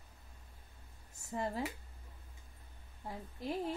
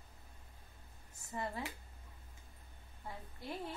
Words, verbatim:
seven and eight.